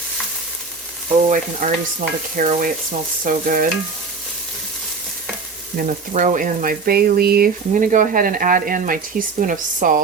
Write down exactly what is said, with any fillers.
Oh, I can already smell the caraway. It smells so good. I'm going to throw in my bay leaf. I'm going to go ahead and add in my teaspoon of salt.